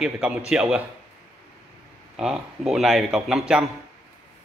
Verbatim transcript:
kia phải cọc một triệu rồi. Đó, bộ này phải cọc năm trăm.